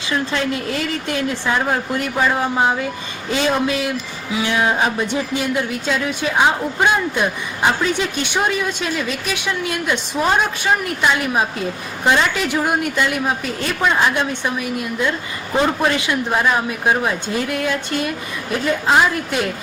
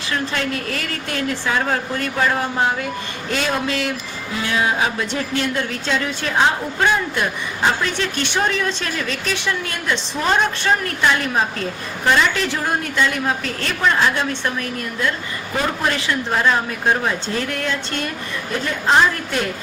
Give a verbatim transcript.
થઈને એ રીતે એને સારવાર પૂરી પાડવામાં આવે એ અમે આ બજેટની અંદર વિચાર્યું છે. આ ઉપરાંત આપણી જે કિશોરીઓ છે એને વેકેશનની અંદર સ્વરક્ષણની તાલીમ આપીએ, કરાટે જુડોની તાલીમ આપીએ, એ પણ આગામી સમયની અંદર કોર્પોરેશન દ્વારા અમે કરવા જઈ રહ્યા છીએ. એટલે આ રીતે